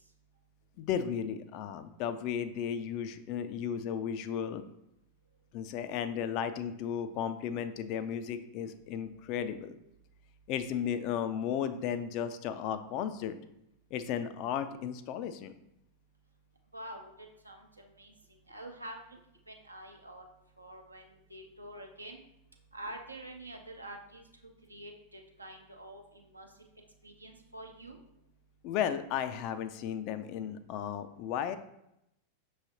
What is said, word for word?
They really are. The way they use, uh, use a visual say, and uh, lighting to complement their music is incredible. It's m- uh, more than just a concert, it's an art installation. Wow, that sounds amazing. I'll have to keep an eye out for when they tour again. Are there any other artists who create that kind of immersive experience for you? Well, I haven't seen them in a while,